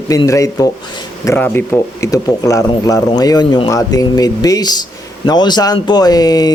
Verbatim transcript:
pin rate po, grabe po. Ito po, klarong-klaro ngayon yung ating mid base na kung saan po eh